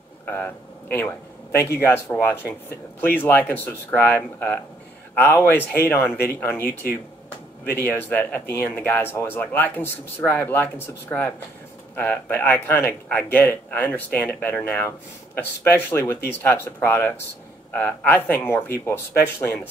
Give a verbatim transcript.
Uh, anyway, thank you guys for watching. Th please like and subscribe. Uh, I always hate on video on YouTube videos that at the end the guy's always like, like and subscribe, like and subscribe. Uh, but I kind of, I get it. I understand it better now, especially with these types of products. Uh, I think more people, especially in the